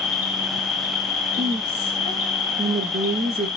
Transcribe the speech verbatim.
Peace in the breeze of